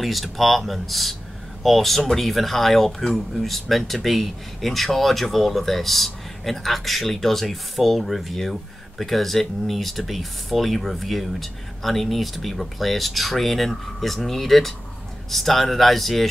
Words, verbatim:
these departments, or somebody even high up who, who's meant to be in charge of all of this, and actually does a full review, because it needs to be fully reviewed and it needs to be replaced. Training is needed, standardization